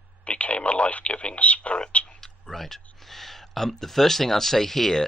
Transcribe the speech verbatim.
became a life-giving spirit. Right. Um, the first thing I'd say here